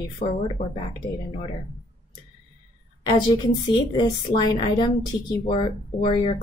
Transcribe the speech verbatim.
forward or back date in order. As you can see, this line item, Tiki War Warrior